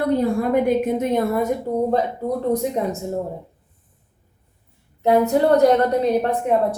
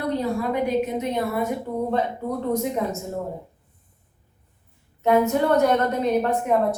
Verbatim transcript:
लोग यहाँ पे देखें तो यहाँ से टू टू टू से कैंसिल हो रहा है, कैंसिल हो जाएगा तो मेरे पास क्या बचा,